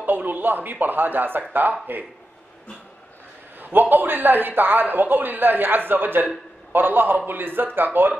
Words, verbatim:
कौलुल्लाह भी पढ़ा जा सकता है। वक़ौलिल्लाहि तआला वक़ौलिल्लाहि अज़्ज़ वजल, और अल्लाह रब्बुल इज़्ज़त का कौल